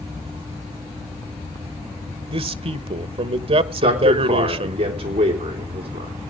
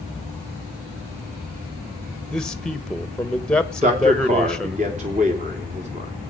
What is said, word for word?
His people, from the depths of degradation, began to waver in his mind.